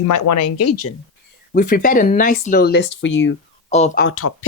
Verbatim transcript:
you might want to engage in. We've prepared a nice little list for you of our top